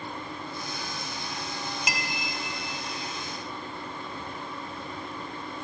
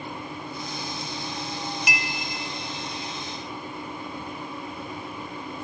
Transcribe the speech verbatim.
(no speech)